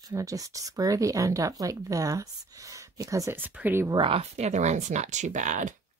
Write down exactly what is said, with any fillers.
I'm going to just square the end up like this because it's pretty rough. The other one's not too bad.